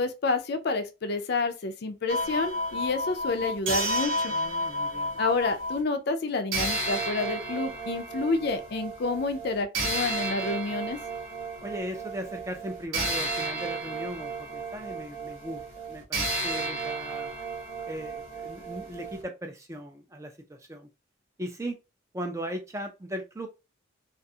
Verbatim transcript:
espacio para expresarse sin presión y eso suele ayudar mucho. Ahora, tú notas si la dinámica fuera del club influye en cómo interactúan en las reuniones. Oye, eso de acercarse en privado al final de la reunión o por mensaje me, me gusta, me parece que le da, eh, le quita presión a la situación. Y sí, cuando hay chat del club,